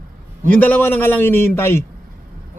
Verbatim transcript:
Yung dalawa na nga lang hinihintay.